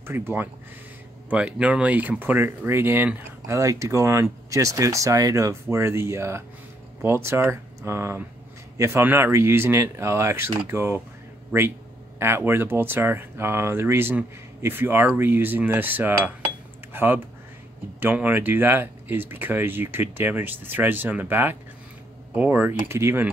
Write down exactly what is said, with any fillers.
pretty blunt. But normally you can put it right in. I like to go on just outside of where the uh, bolts are. Um, if I'm not reusing it, I'll actually go right at where the bolts are. Uh, the reason, if you are reusing this uh, hub, you don't want to do that is because you could damage the threads on the back, or you could even